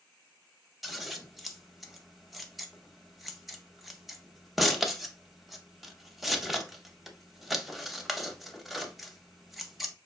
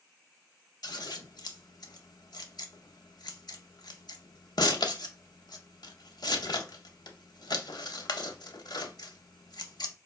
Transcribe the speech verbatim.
(no speech)